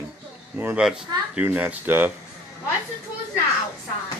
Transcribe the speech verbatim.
More about doing that stuff. Why is the toys not outside?